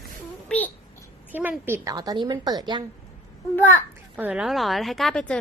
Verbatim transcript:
ปิดที่มันปิดอ๋อตอนนี้มันเปิดยังเปิดแล้วหรอไทก้าไปเจอ